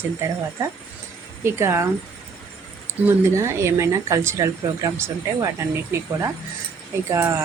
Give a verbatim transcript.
వచ్చిన తర్వాత ఇక ముందుగా ఏమైనా కల్చరల్ ప్రోగ్రామ్స్ ఉంటే వాటన్నిటిని కూడా ఇక